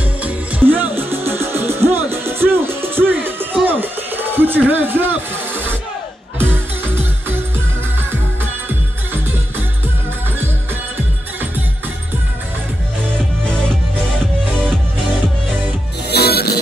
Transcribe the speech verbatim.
Yo, one, two, three, four. Put your hands up.